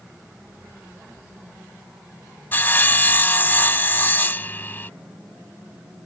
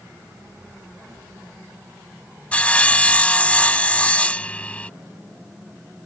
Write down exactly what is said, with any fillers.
(no speech)